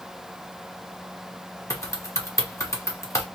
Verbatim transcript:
(no speech)